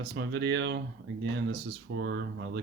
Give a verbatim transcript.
That's my video. Again, this is for my liquid